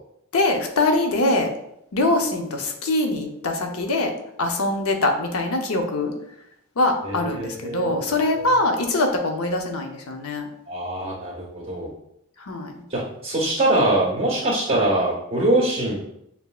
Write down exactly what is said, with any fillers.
でふたりで両親とスキーに行った先で遊んでたみたいな記憶はあるんですけど、えー、それがいつだったか思い出せないんですよね。ああ、なるほど。はい。じゃあ、そしたら、もしかしたら、ご両親